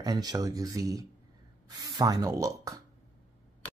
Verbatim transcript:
and show you the final look.